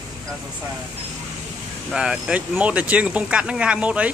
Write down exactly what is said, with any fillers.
Và một chiên của bông cắt nó hai mốt ấy.